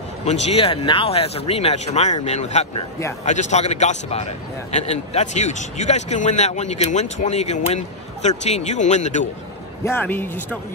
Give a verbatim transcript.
when Gia now has a rematch from Iron Man with Hebner. Yeah. I was just talking to Gus about it. Yeah. And, and that's huge. You guys can win that one. You can win twenty. You can win thirteen. You can win the duel. Yeah, I mean, you just don't...